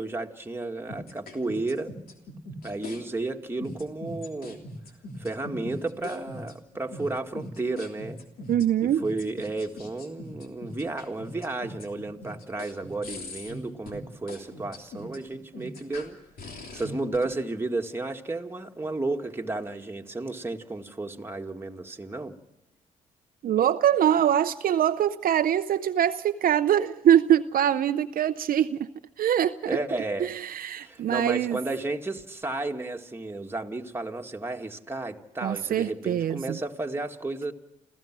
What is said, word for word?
eu já tinha a capoeira, aí usei aquilo como ferramenta para furar a fronteira, né? E Uhum. foi, é, foi um, um via uma viagem, né? Olhando para trás agora e vendo como é que foi a situação, a gente meio que deu essas mudanças de vida assim. Eu acho que é uma, uma louca que dá na gente. Você não sente como se fosse mais ou menos assim, não? Louca não, eu acho que louca eu ficaria se eu tivesse ficado com a vida que eu tinha. É. Não, mas quando a Mas, gente sai, né, assim, os amigos falam, nossa, você vai arriscar e com tal, e você de repente certeza. começa a fazer as coisas